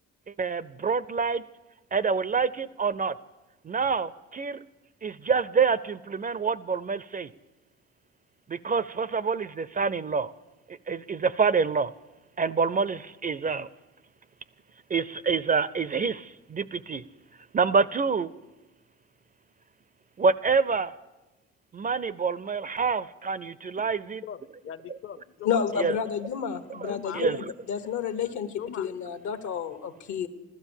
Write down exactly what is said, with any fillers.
in a broad light, either we like it or not. Now, Kir is just there to implement what Bolmel said. Because, first of all, he's the son-in-law, he's the father-in-law, and Bolmel is, is, uh, is, is, uh, is his deputy. Number two, whatever money Bolmel have can utilize it. No, yes. Brother Juma, Brother yes. Juma, there's no relationship between uh, daughter of Kir